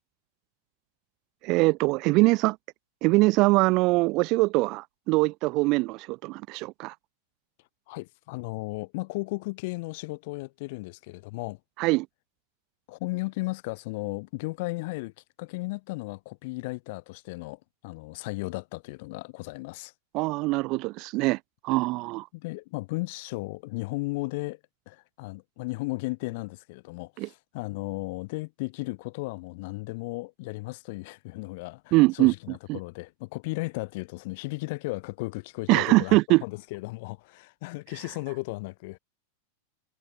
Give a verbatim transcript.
えっと、エビネさん、エビネさんは、あの、お仕事はどういった方面のお仕事なんでしょうか？はい。あの、まあ、広告系の仕事をやっているんですけれども、はい。本業といいますか、その業界に入るきっかけになったのはコピーライターとしての、あの採用だったというのがございます。ああ、なるほどですね。ああ、で、まあ、文章、日本語で、あの、まあ、日本語限定なんですけれども、え、あの、で、できることはもう何でもやりますというのがうん、うん、正直なとうん。ころで、まあ、コピーライターっていうと、その響きだけはかっこよく聞こえちゃうところあると思うんですけれども、あの決してそんなことはなく、